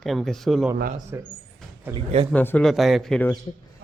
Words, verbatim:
કેમ કે ચૂલો ના હશે ખાલી ગેસનો ચૂલો તો અહીંયા ફેરવો છે